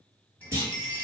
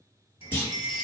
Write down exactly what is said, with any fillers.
(no speech)